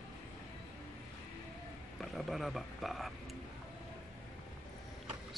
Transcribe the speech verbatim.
Ba-da-ba-da-ba-ba.